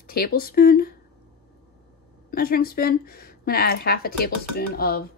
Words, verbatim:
tablespoon measuring spoon. I'm gonna add half a tablespoon of